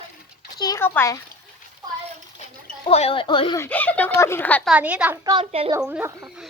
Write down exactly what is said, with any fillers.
ชี้เข้าไปโอ้ยโอ้ยโอ้ยทุกคนคะตอนนี้ตากล้องจะล้มแล้ว